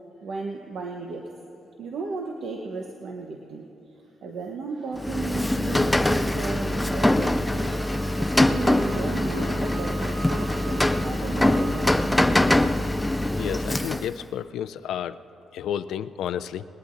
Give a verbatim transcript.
when buying gifts. You don't want to take risk when gifting. A well-known Yes, I think gifts, perfumes are a whole thing, honestly.